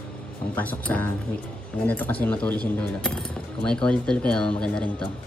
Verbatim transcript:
pang pasok sa week. Maganda to kasi matulis yung dulo. Kung may coil tool kayo, maganda rin to.